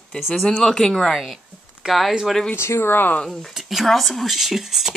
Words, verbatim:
This isn't looking right. Guys, what did we do wrong? You're all supposed to shoot this